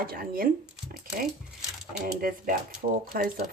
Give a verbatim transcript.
onion, okay, and there's about four cloves of